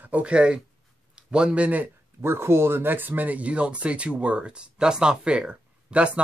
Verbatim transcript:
okay, one minute we're cool, the next minute you don't say two words. That's not fair. That's not